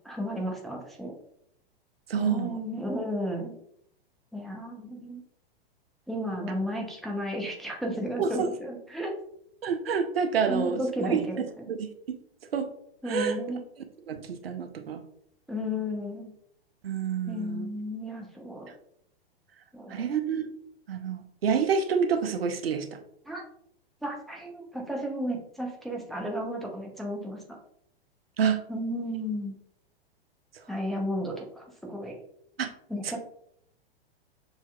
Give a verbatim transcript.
ハマりました、私も。そう。うん。いや、今、名前聞かない感じがしますよ。なんかあの、時だけですね。そう。うん。聞いたのとか。うん。うん。いや、そう。あれだな。あの、矢井田瞳とかすごい好きでした。私もめっちゃ好きでした。アルバムとかめっちゃ持ってました。あ、うん。ダイヤモンドとかすごい。あ、めっちゃ